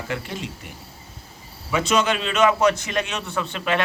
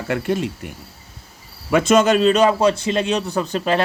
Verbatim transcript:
करके लिखते हैं। बच्चों अगर वीडियो आपको अच्छी लगी हो तो सबसे पहले